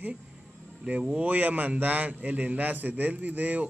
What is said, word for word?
Le voy a mandar el enlace del video